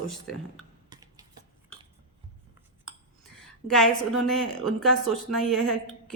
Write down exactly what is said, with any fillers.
सोचते हैं। गाइस उन्होंने उनका सोचना यह है कि